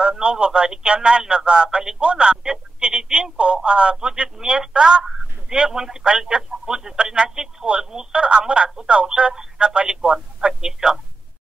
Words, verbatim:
нового регионального полигона, где-то в серединку будет место, где муниципалитет будет приносить свой мусор, а мы оттуда уже на полигон отнесем.